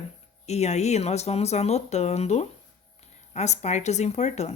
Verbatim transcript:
E aí, nós vamos anotando as partes importantes.